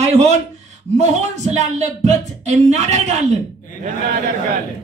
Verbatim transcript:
አይሆን መሆን ስላለበት እናደርጋለን እናደርጋለን